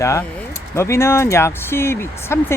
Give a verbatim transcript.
네. 너비는 약 십삼 센티미터